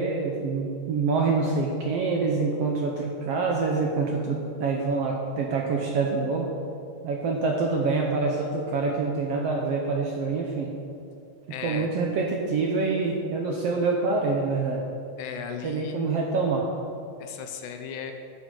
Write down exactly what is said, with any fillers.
morre não sei quem, eles encontram outro caso, eles encontram outro, aí vão lá tentar conquistar de novo. Aí quando tá tudo bem, aparece outro cara que não tem nada a ver pra destruir, enfim. Ficou É, muito repetitivo e eu não sei onde eu parei, na verdade. é Não sei nem ali. como retomar. Essa série é